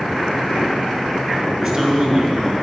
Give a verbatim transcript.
Estamos